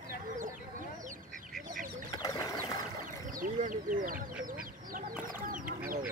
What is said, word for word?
ठीक है ठीक है।